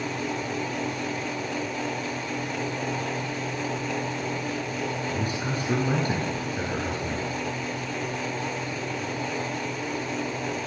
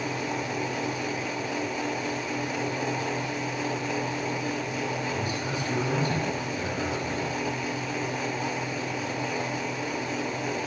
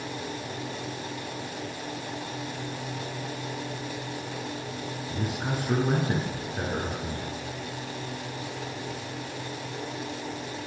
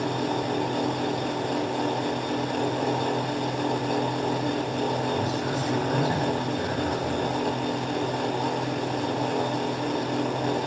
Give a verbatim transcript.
It's good for